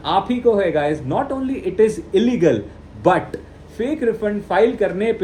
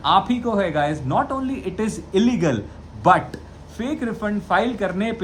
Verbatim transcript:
आप ही को है guys. Not only it is illegal but fake refund file करने पे